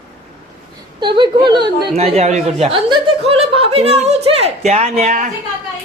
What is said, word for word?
તમે ખોલો અંદર. ના જાવરી કર જા અંદર તો ખોલો ભાભી ના આવું છે ત્યાં ન્યા